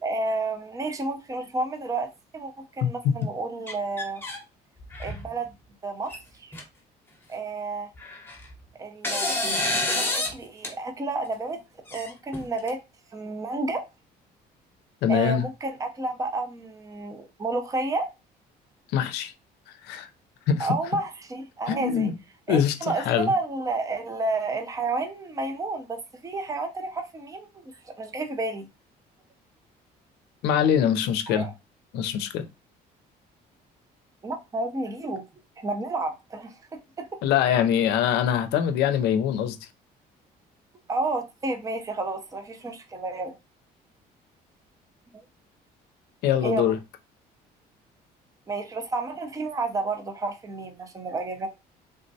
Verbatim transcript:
آم، ماشي، ممكن مش مهم دلوقتي. ممكن مثلا نقول آه، البلد مصر. آه، ال- كده الأكل إيه؟ أكلة نبات. آه، ممكن نبات مانجا. آه، تمام. ممكن أكلة بقى م- ملوخية. محشي. أو محشي عادي. إيه، كده قشطة، ناقص حلو. لنا ال- ال- الحيوان ميمون، بس في حيوان تاني بحرف الميم مش مش جاي في بالي. ما علينا، مش مشكلة. مش مشكلة. لا، لازم نجيبه، احنا بنلعب. لا يعني أنا أنا هعتمد يعني ميمون قصدي. اه طيب ماشي خلاص، مفيش مشكلة، يلا. يلا يلا. دورك. ماشي، بس عامة في معزة برضه بحرف الميم عشان نبقى جايبين.